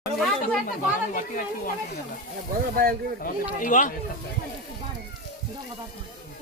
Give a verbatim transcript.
ఇగో